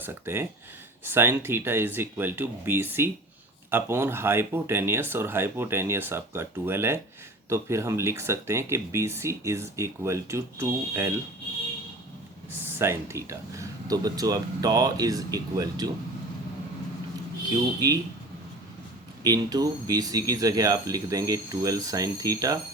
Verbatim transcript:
सकते हैं sine theta is equal to B C upon hypotenuse, और हाइपोटेनियस आपका टू एल है, तो फिर हम लिख सकते हैं कि B C is equal to to L sine theta. तो बच्चों अब टॉ is equal to Q E into B C की जगह आप लिख देंगे टू एल साइन थीटा